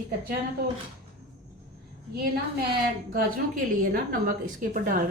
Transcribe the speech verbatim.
कच्चा है ना, तो ये ना मैं गाजरों के लिए ना नमक इसके ऊपर डाल